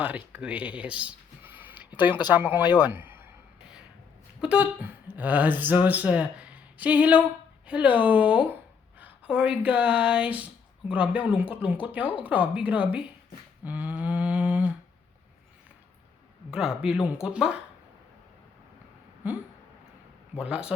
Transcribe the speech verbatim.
request. Ito yung kasama ko ngayon. Putut! Uh, so, uh, say hello. Hello. How are you guys? Oh, grabe, ang lungkot-lungkot niya. Oh, grabe, grabe. Mm, grabe, lungkot ba? Hmm? Wala sa